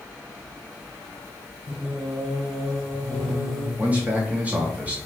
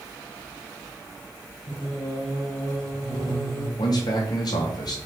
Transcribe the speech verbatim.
Once back in its office,